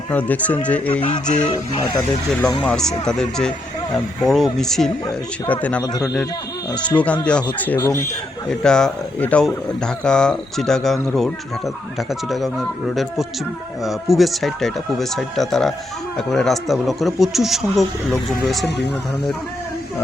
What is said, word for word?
আপনারা দেখছেন যে এই যে তাদের যে লং মার্চ, তাদের যে বড় মিছিল, সেটাতে নানা ধরনের স্লোগান দেওয়া হচ্ছে এবং এটা এটাও ঢাকা চিটাগাং রোড, ঢাকা ঢাকা চিটাগাং রোডের পশ্চিম পূবের সাইডটা, এটা পূবের সাইডটা তারা একেবারে রাস্তা ব্লক করে প্রচুর সংখ্যক লোকজন রয়েছেন, বিভিন্ন ধরনের